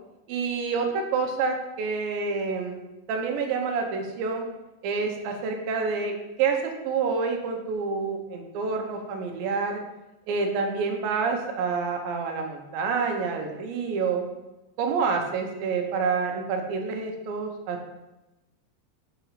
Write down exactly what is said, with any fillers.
Y otra cosa que también me llama la atención es acerca de qué haces tú hoy con tu entorno familiar. Eh, también vas a, a la montaña, al río. ¿Cómo haces eh, para impartirles estos